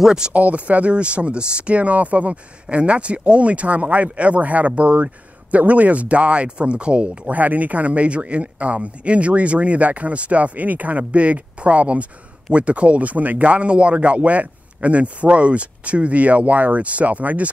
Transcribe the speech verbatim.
rips all the feathers, some of the skin off of them. And that's the only time I've ever had a bird that really has died from the cold or had any kind of major in, um, injuries or any of that kind of stuff, any kind of big problems with the cold, is when they got in the water, got wet, and then froze to the uh, wire itself. And I just